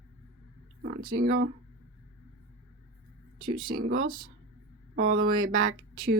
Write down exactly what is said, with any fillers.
one single, two singles, all the way back to